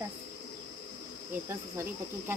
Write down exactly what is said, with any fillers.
Entonces ahorita aquí casi